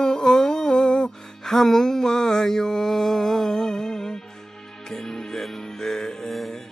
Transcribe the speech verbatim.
ハムマヨ健全で